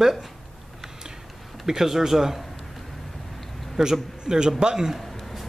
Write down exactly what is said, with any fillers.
bit, because there's a there's a there's a button